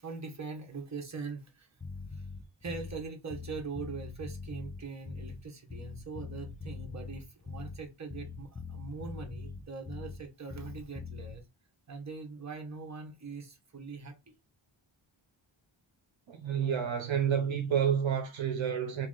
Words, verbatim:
undefined education, health, agriculture, road welfare scheme, train, electricity, and so other things. But if one sector get m- more money, the other sector automatically get less, and then why no one is fully happy. Yes, and the people fast results and